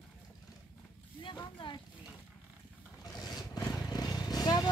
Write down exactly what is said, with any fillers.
Ne haber?